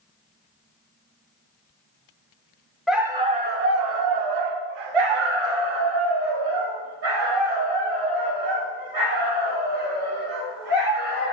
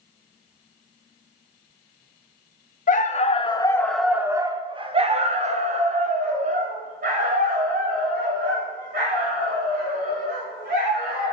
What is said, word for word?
(no speech)